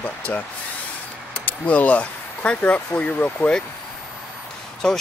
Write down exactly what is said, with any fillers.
But uh, we'll uh, crank her up for you real quick.